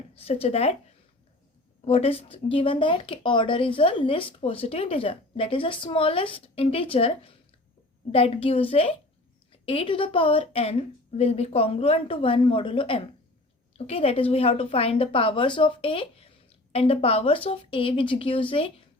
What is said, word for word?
such that what is given that ki order is a least positive integer, that is the smallest integer that gives a a to the power n will be congruent to one modulo m. Okay, that is we have to find the powers of a, and the powers of a which gives a